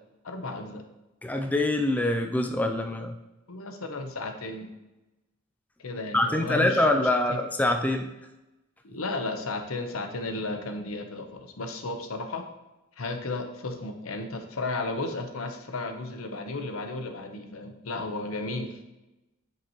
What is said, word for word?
أربع أجزاء. قد إيه الجزء والّا ما مثلًا ساعتين، كده يعني اللي ساعتين هو تلاتة مش مش والّا كتير. ساعتين؟ لا، لأ ساعتين، ساعتين إلا كام دقيقة كده وخلاص، بس هو بصراحة حاجة كده فخمة، يعني أنت هتتفرّج على جزء هتكون عايز تتفرّج على الجزء اللي بعديه واللي بعديه واللي بعديه فاهم، لأ هو جميل.